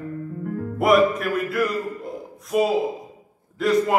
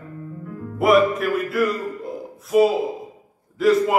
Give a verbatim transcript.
What can we do for this one?